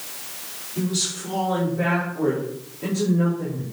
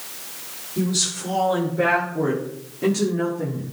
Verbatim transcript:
He was falling backward into nothing.